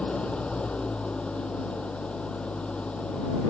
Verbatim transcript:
(no speech)